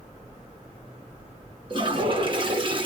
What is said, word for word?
(no speech)